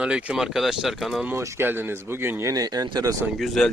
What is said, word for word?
Aleyküm arkadaşlar, kanalıma hoş geldiniz. Bugün yeni enteresan güzel